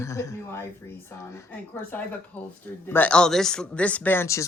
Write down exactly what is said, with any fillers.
We put new ivories on it. And of course I've upholstered this. But oh, this this bench is